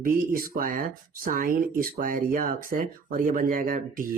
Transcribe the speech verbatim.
B square sine square x और ये बन जाएगा डी